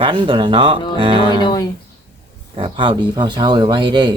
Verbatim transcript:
กันตัวน่ะเนาะอ่าโดยๆก็เผาดีเผาเช้าไว้ไว้เด้